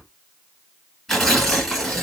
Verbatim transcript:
(no speech)